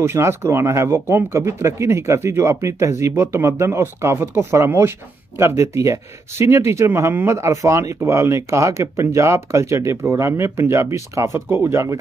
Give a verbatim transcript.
रोशनास करवाना है। वो कौम कभी तरक्की नहीं करती जो अपनी तहजीब तमद्दन और सकाफत को फरामोश कर देती है। सीनियर टीचर मोहम्मद अरफान इकबाल ने कहा कि पंजाब कल्चर डे प्रोग्राम में पंजाबी सकाफत को उजागर